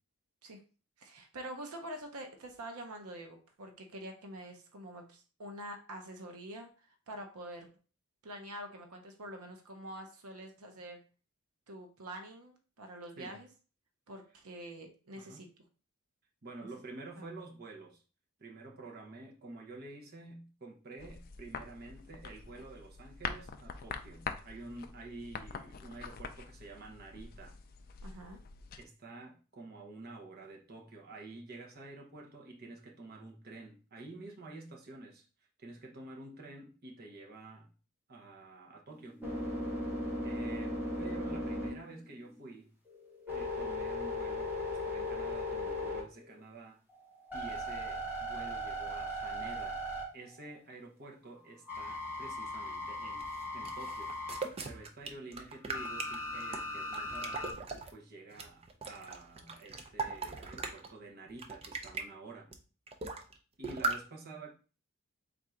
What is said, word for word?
Sí. Pero justo por eso te, te estaba llamando, Diego, porque quería que me des como pues, una asesoría para poder planear o que me cuentes por lo menos cómo has- sueles hacer tu planning para los Sí. viajes, porque Ajá. necesito, Bueno, lo necesito. primero fue los vuelos. Primero programé, como yo le hice, compré primeramente el vuelo de Los Ángeles a Tokio. Hay un, hay un aeropuerto que se llama Narita. Ajá. Está como a una hora de Tokio. Ahí llegas al aeropuerto y tienes que tomar un tren. Ahí mismo hay estaciones. Tienes que tomar un tren y te lleva a, a Tokio. Eh, pero la primera vez que yo fui, eh, tomé un vuelo, como estaba en Canadá, tomé un vuelo desde Canadá y ese vuelo llegó a Haneda. Ese aeropuerto está precisamente en, en Tokio, pero esta aerolínea que te digo, Big Air, que es más barata, pues llega a este aeropuerto de Narita, que está a una hora. Y la vez pasada